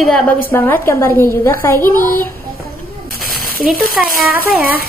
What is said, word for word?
Juga bagus banget gambarnya juga kayak gini. Ini tuh kayak apa ya?